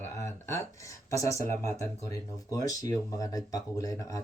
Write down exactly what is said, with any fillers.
At pasasalamatan ko rin of course yung mga nagpakulay ng ating